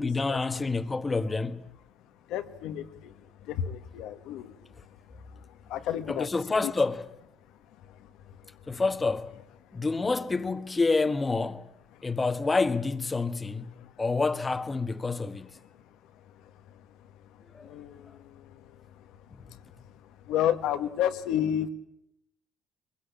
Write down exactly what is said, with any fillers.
be down answering a couple of them. Definitely, definitely, I agree with you. Actually, been Okay, so first appreciating. off, so first off, do most people care more about why you did something or what happened because of it? Mm, well, I will just say